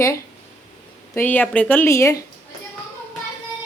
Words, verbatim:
તો એ આપણે કરી લઈએ।